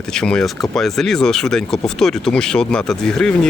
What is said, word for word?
Чому я копаю залізо, швиденько повторю, тому що одна та дві гривні